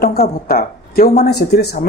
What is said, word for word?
ଟଙ୍କା ଭତ୍ତା କେଉଁମାନେ ସେଥିରେ ସାମିଲ